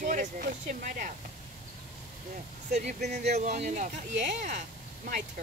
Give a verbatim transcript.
Water's pushed him right out. Yeah. So you've been in there long oh enough. God. Yeah. My turn.